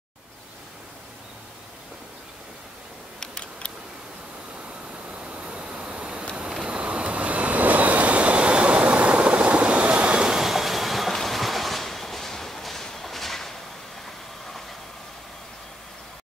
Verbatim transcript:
(no speech)